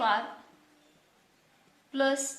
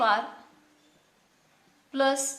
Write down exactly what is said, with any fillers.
बार plus